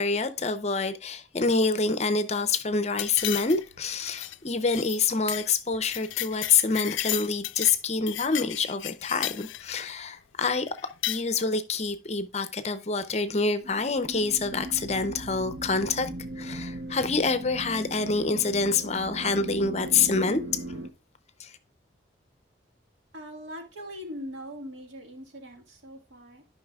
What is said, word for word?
area to avoid inhaling any dust from dry cement. Even a small exposure to wet cement can lead to skin damage over time. I usually keep a bucket of water nearby in case of accidental contact. Have you ever had any incidents while handling wet cement? Uh, luckily, no major incidents so far.